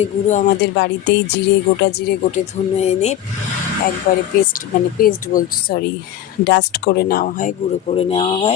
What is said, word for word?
গুঁড়ো আমাদের বাড়িতেই জিরে, গোটা জিরে, গোটে ধনে এনে একবারে পেস্ট মানে পেস্ট বলছি সরি ডাস্ট করে নেওয়া হয়, গুঁড়ো করে নেওয়া হয়।